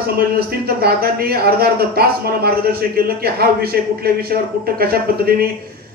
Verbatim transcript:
समजले नसतील तर दादांनी अर्धा अर्धा तास मला मार्गदर्शन केलं की हा विषय कुठल्या विषयावर कुठं कशा पद्धतीने